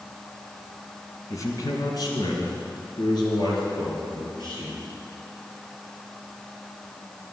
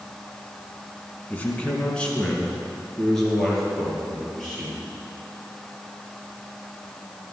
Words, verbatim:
If you cannot swim, there is a lifeguard at the sea.